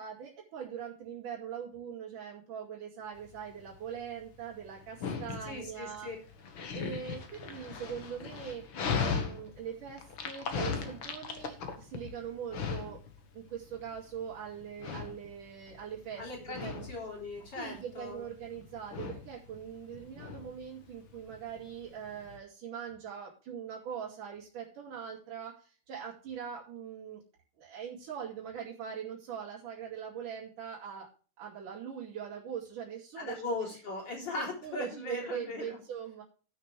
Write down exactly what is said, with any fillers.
E poi durante l'inverno, l'autunno c'è un po' quelle sagre, sai, della polenta, della Sì, sì, castagna. sì. E quindi secondo me, mhmm, le feste, cioè le stagioni si legano molto, in questo caso alle alle alle Alle feste che vengo tradizioni, sì, che vengono certo. organizzate, perché ecco, in un determinato momento in cui magari, ehm, si mangia più una cosa rispetto a un'altra, cioè attira mhmm, è insolito magari fare, non so, la sagra della polenta a ad a luglio, ad agosto, cioè Ad nessuno ci vede agosto, esatto, nessuno è ci vero, è vedrebbe vero. insomma.